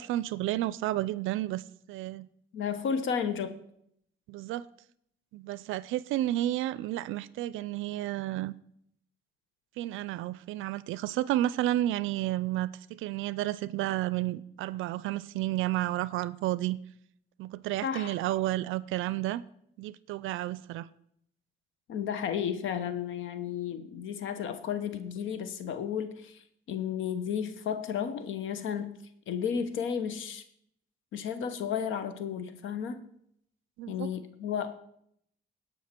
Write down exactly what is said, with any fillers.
أصلًا شُغلانة وصعبة جدًا، بس ده full time job. بالضبط. بس هتحسّي إن هي لأ، محتاجة إن هي فين أنا أو فين عملت إيه، خاصةً مثلًا يعني أمّا تفتكر إن هي درست بقى من أربع أو خمس سنين جامعة وراحوا على الفاضي، ما كنت ريّحت من صح. الأول أو الكلام ده، دي بتوجع أوي الصراحة. ده حقيقي فعلًا، يعني دي ساعات الأفكار دي بتيجي لي، بس باقول إن دي فترة، يعني مثلًا الBaby بتاعي مش مش هيفضل صغير على طول، فاهمة؟ بالضبط. يعني هو